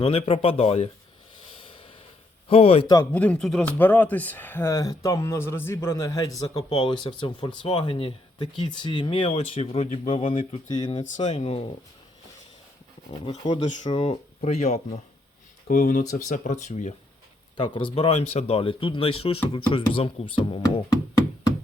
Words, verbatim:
Ну не пропадає. Ой, так, будемо тут розбиратись. Там у нас розібране, геть закопалося в цьому Volkswagen. Такі ці мелочі, вроді би вони тут і не цей, ну виходить, що приємно, коли воно це все працює. Так, розбираємося далі. Тут знайшли, що тут щось в замку самому. О.